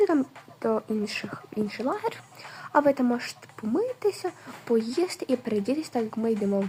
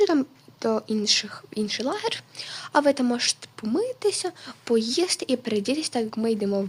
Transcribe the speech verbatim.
там до інших, в інший лагер, а ви там можете помитися, поїсти і передітися, так як ми йдемо